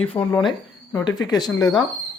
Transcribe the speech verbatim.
మీ ఫోన్లోనే నోటిఫికేషన్ లేదా